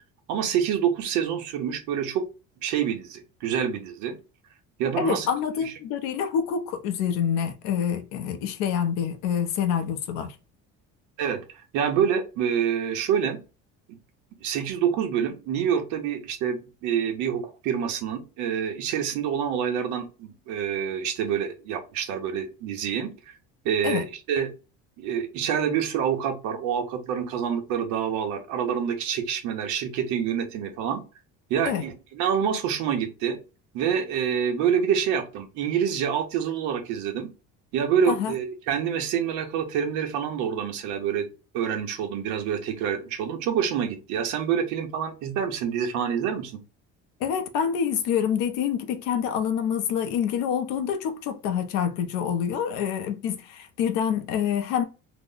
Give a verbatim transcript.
Ama sekiz dokuz sezon sürmüş, böyle çok şey bir dizi, güzel bir dizi. Ya ben Evet, nasıl anladığım bitmiş? kadarıyla hukuk üzerine e, e, işleyen bir e, senaryosu var. Evet. Yani böyle e, şöyle sekiz dokuz bölüm New York'ta bir işte bir, bir hukuk firmasının e, içerisinde olan olaylardan e, işte böyle yapmışlar böyle diziyi. E, Evet, işte e, içeride bir sürü avukat var. O avukatların kazandıkları davalar, aralarındaki çekişmeler, şirketin yönetimi falan. Ya evet. i- inanılmaz hoşuma gitti. Ve e, böyle bir de şey yaptım. İngilizce altyazılı olarak izledim. Ya böyle Aha, e, kendi mesleğimle alakalı terimleri falan da orada mesela böyle öğrenmiş oldum. Biraz böyle tekrar etmiş oldum. Çok hoşuma gitti ya. Sen böyle film falan izler misin? Dizi falan izler misin? evet, ben de izliyorum. Dediğim gibi kendi alanımızla ilgili olduğunda çok çok daha çarpıcı oluyor. E, biz birden e, hem